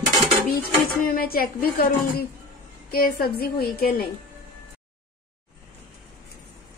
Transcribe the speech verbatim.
बीच बीच में मैं चेक भी करूंगी कि सब्जी हुई कि नहीं।